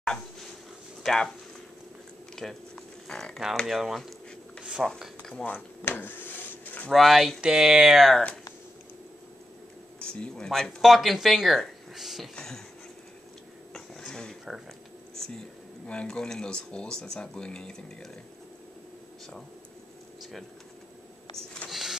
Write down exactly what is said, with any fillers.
Gab. Good. Alright, now the other one. Fuck, come on. Mm. Right there. See, my fucking finger. That's gonna be perfect. See, when I'm going in those holes, that's not gluing anything together. So, it's good.